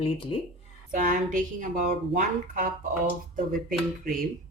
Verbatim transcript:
completely. So I am taking about one cup of the whipping cream.